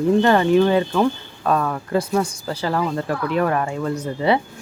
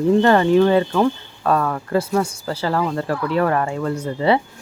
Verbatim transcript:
இந்த new இயர்க்கும் Christmas ஸ்பெஷலாக வந்திருக்கக்கூடிய ஒரு அரைவல்ஸ் இது.